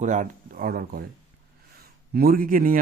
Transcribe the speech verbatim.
করে অর্ডার করে। মুরগিকে নিয়ে